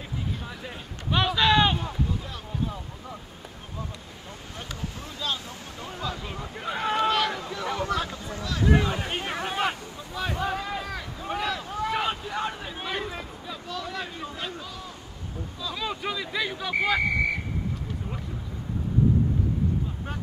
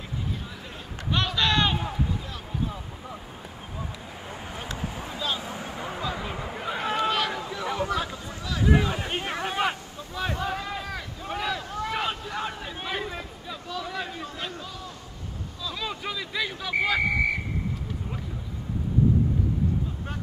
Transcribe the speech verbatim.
Come on, Julie, there you go, boy.